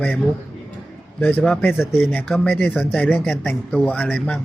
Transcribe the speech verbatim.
วัยมุขโดยเฉพาะเพศสตรีเนี่ยก็ไม่ได้สนใจเรื่องการแต่งตัวอะไรมาก